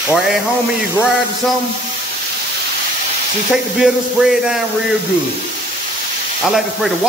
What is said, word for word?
or at home in your garage or something, just take the builder, spray it down real good. I like to spray the water.